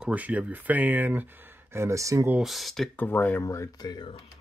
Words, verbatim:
Of course, you have your fan and a single stick of RAM right there.